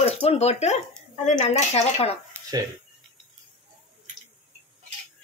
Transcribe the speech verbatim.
ஒரு ஸ்பூன் போட்டு அது நல்லா செவக்கணும். சரி.